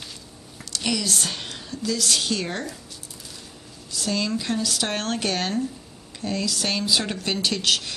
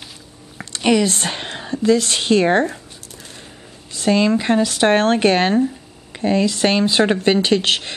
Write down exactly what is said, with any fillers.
is this here. Same kind of style again. Okay, same sort of vintage